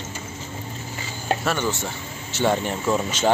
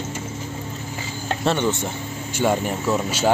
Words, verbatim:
Mana do'stlar, ichlarini ham ko'rinishlari